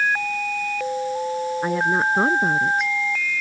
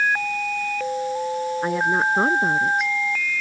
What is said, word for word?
I have not thought about it.